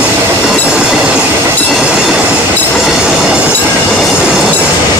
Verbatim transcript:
(no speech)